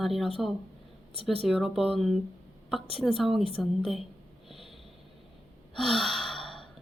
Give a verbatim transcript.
날이라서 집에서 여러 번 빡치는 상황이 있었는데 하...